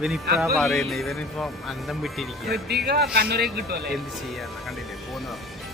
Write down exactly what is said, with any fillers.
ഇവനിപ്പോ പറയുന്നത് ഇവനിപ്പോ അന്തം വിട്ടിരിക്കുക കണ്ണൂരേക്ക് കിട്ടുമല്ലോ എന്ത് ചെയ്യാ കണ്ടില്ലേ പോകുന്നതാ.